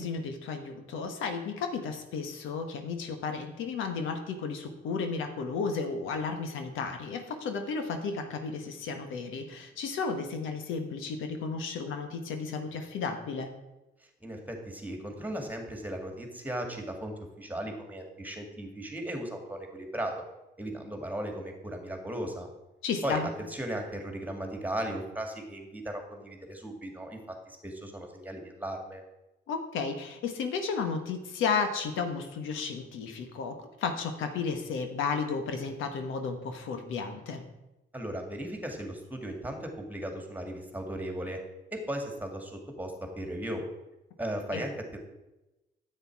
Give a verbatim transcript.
bisogno del tuo aiuto. Sai, mi capita spesso che amici o parenti mi mandino articoli su cure miracolose o allarmi sanitari e faccio davvero fatica a capire se siano veri. Ci sono dei segnali semplici per riconoscere una notizia di salute affidabile? In effetti sì, controlla sempre se la notizia cita fonti ufficiali come enti scientifici e usa un tono equilibrato, evitando parole come cura miracolosa. Ci Poi sta. attenzione anche a errori grammaticali o frasi che invitano a condividere subito, infatti spesso sono segnali di allarme. Ok, e se invece una notizia cita uno studio scientifico, come faccio a capire se è valido o presentato in modo un po' fuorviante? Allora, verifica se lo studio intanto è pubblicato su una rivista autorevole e poi se è stato sottoposto a peer review. Eh, fai anche Ok. attenzione